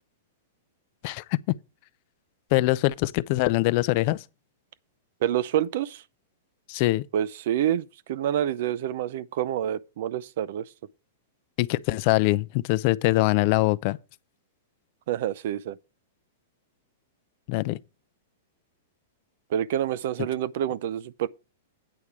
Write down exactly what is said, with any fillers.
Pelos sueltos que te salen de las orejas. ¿Pelos sueltos? Sí. Pues sí, es que una nariz debe ser más incómoda de molestar el resto. Y que te salen. Entonces te van a la boca. Sí, sí. Dale. Pero es que no me están saliendo preguntas de super.